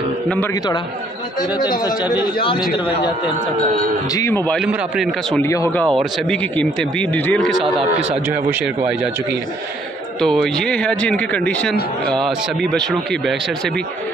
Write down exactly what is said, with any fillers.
Number की थोड़ा zero तीन सौ चौबीस उन्नीस तिरवंजा तिरसठ। जी मोबाइल नंबर आपने इनका सुन लिया होगा और सभी की कीमतें भी डिटेल के साथ आपके साथ जो है वो शेयर करवाई जा चुकी हैं। तो ये है जी इनकी कंडीशन सभी बछड़ों की बैक साइड से भी